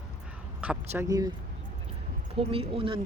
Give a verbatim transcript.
갑자기 봄이 오는